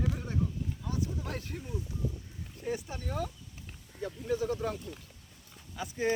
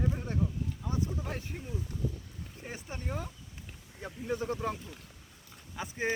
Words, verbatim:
এবারে দেখো আমার ছোট ভাই শিমুল, সে স্থানীয় ভিন্ন জগৎ রংপুর। আজকে